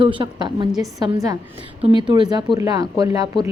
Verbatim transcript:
घेऊ शकता. म्हणजे समजा तुम्ही तुळजापूरला, कोल्हापूरला